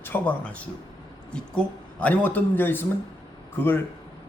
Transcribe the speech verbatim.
처방할 수 있고, 아니면 어떤 문제가 있으면 그걸